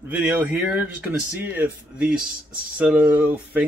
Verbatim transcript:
video here. Just gonna see if these cellophane